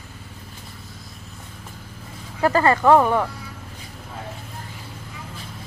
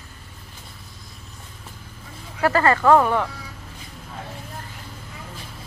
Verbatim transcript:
Kata Haikal lo.